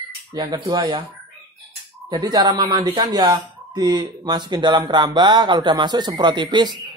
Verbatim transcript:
Yang kedua ya. Jadi cara memandikan ya dimasukin dalam keramba, kalau udah masuk semprot tipis,